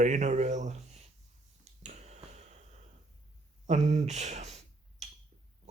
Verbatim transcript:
trainer really. And